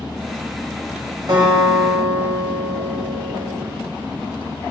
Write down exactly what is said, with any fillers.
(no speech)